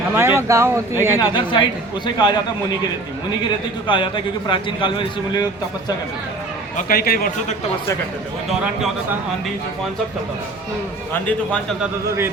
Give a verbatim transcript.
हमारे वहाँ गाँव होती है, लेकिन अदर साइड उसे कहा जाता है मुनि की रेती। मुनि की रेती क्यों कहा जाता है? क्योंकि प्राचीन काल में ऋषि मुनि लोग तपस्या करते थे और कई कई वर्षों तक तपस्या करते थे। उस दौरान क्या होता था, आंधी तूफान सब चलता था। आंधी तूफान चलता था तो